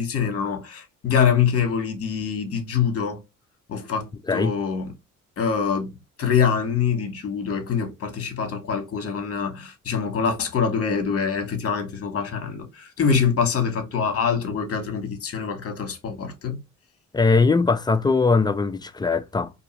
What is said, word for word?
edizioni erano gare amichevoli di, di judo. Ho Ok. fatto eh, tre anni di judo e quindi ho partecipato a qualcosa con, eh, diciamo, con la scuola dove, dove effettivamente stavo facendo. Tu invece in passato hai fatto altro, qualche altra competizione, qualche altro sport? E io in passato andavo in bicicletta.